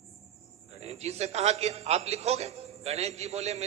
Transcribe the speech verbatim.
गणेश जी से कहा कि आप लिखोगे। गणेश जी बोले